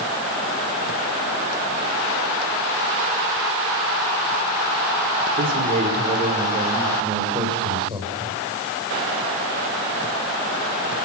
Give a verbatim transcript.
This is where you can always have a much more approach to the software.